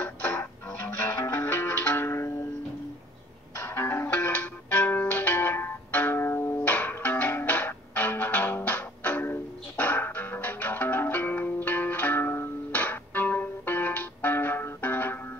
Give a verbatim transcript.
(no speech)